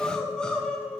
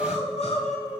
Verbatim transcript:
(no speech)